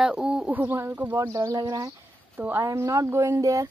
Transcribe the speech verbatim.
ऊ ऊ को बहुत डर लग रहा है, तो I am not going there.